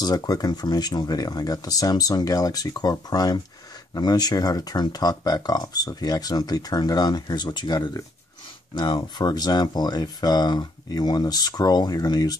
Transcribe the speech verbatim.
This is a quick informational video. I got the Samsung Galaxy Core Prime, and I'm going to show you how to turn TalkBack off. So if you accidentally turned it on, here's what you got to do. Now, for example, if uh, you want to scroll, you're going to use